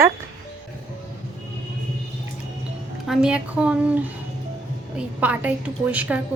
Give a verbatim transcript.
যাক, আমি এখন ওই পাটা একটু পরিষ্কার